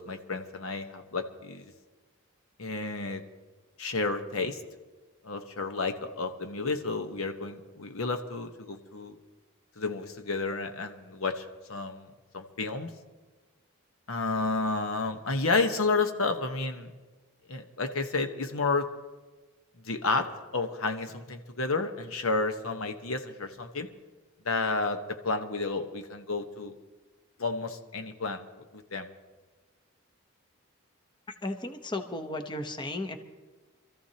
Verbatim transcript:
my friends and I have like this uh, shared taste or shared like of the movie. So we are going. We, we love to, to go to to the movies together and, and watch some some films. Um, and yeah, it's a lot of stuff. I mean, eh, like I said, it's more the act of hanging something together and share some ideas and share something that the plan we go we can go to almost any plan with with them. I think it's so cool what you're saying.